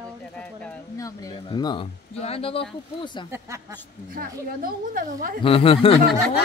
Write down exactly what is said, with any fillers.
No, hombre. No. Yo ando dos pupusas. Yo ando una nomás.